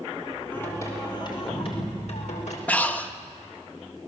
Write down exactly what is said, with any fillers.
(no speech)